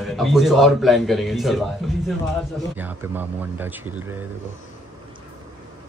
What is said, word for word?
अब कुछ और प्लान करेंगे। चलो यहाँ पे मामू अंडा छील रहे हैं, देखो